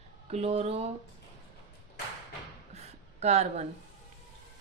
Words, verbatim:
क्लोरोकार्बन